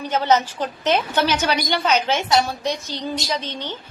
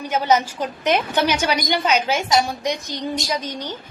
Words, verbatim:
আমি যাবো লাঞ্চ করতে। তো আমি আজকে বানিয়েছিলাম ফ্রাইড রাইস, তার মধ্যে চিংড়িটা দিইনি,